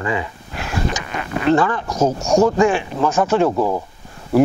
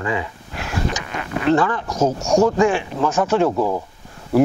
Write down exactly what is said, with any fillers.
ね、ここで摩擦力を